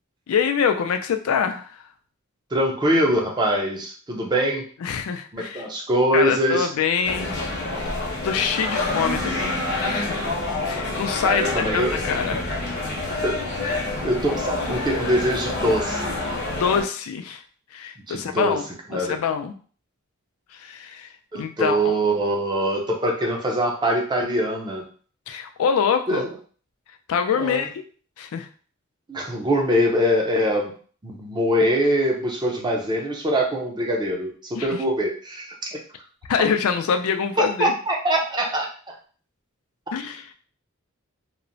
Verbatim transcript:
E aí, meu, como é que você tá? Tranquilo, rapaz? Tudo bem? Como é que estão as Cara, tô coisas? bem. Tô cheio de fome também. Não sai dessa Caramba, janta, eu, cara. eu tô, sabe com o quê? Com desejo de doce. Doce. Doce é De bom. doce, Doce é cara. bom. Eu Então, tô, eu tô pra querendo fazer uma palha italiana. ô louco, É, tá gourmet, hein? gourmet, é, é moer biscoito de maisena e misturar com brigadeiro. Super gourmet. Aí eu já não sabia como fazer.